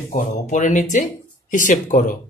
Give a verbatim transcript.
করো, উপরে নিচে হিসেব করো।